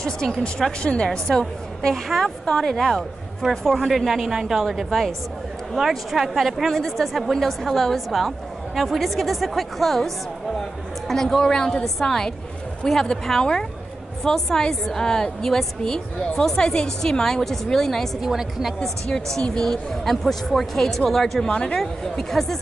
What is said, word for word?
Interesting construction there. So they have thought it out for a four hundred ninety-nine dollar device. Large trackpad. Apparently this does have Windows Hello as well. Now if we just give this a quick close and then go around to the side, we have the power, full-size uh, U S B, full-size H D M I, which is really nice if you want to connect this to your T V and push four K to a larger monitor. Because this